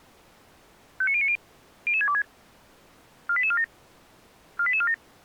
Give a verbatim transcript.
(no speech)